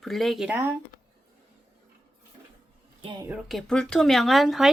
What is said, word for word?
블랙이랑 예, 이렇게 불투명한 화이트